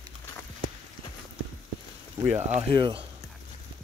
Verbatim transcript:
We are out here